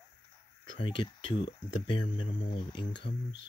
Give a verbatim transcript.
try to get to the bare minimal of incomes.